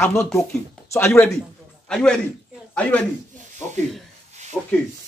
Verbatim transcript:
I'm not joking. So are you ready? Are you ready? Are you ready? Okay. Okay.